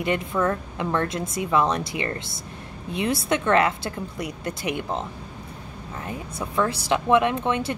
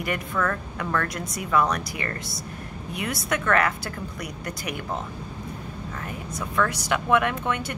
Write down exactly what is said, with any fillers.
needed for emergency volunteers. Use the graph to complete the table. All right, so first up, what I'm going to